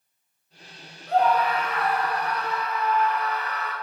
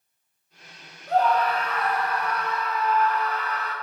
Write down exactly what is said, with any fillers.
(no speech)